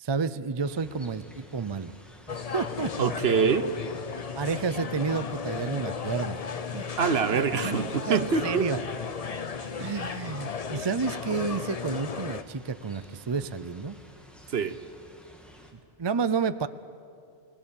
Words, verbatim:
¿Sabes? Yo soy como el tipo malo. Ok. Parejas he tenido, puta, ya no me acuerdo. A la verga. En serio. ¿Y sabes qué hice con la última chica con la que estuve saliendo? Sí. Nada más no me pa